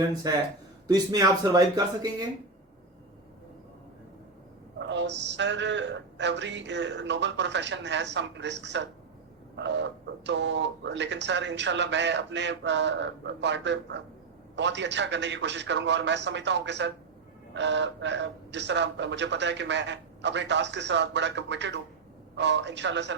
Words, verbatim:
है, तो इसमें आप सरवाइव कर सकेंगे? Sir every noble profession has some risk sir, तो लेकिन सर इंशाल्लाह मैं अपने पार्ट पे बहुत ही अच्छा करने की कोशिश करूंगा। और मैं समझता हूँ कि सर जिस तरह मुझे पता है कि मैं अपने टास्क के साथ बड़ा कमिटेड हूँ, इंशाल्लाह सर